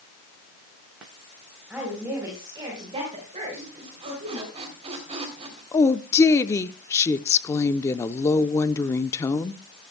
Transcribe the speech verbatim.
I was nearly scared to death at first. Oh, Davy, she exclaimed in a low, wondering tone.